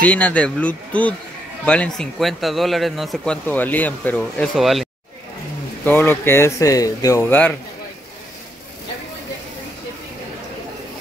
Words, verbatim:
bocinas de Bluetooth valen cincuenta dólares, no sé cuánto valían, pero eso vale. Todo lo que es eh, de hogar.